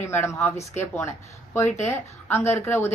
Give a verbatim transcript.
Madam ஆஃபீஸ்க்கே போனேன். போயிட்டு அங்கே இருக்கிற உதவி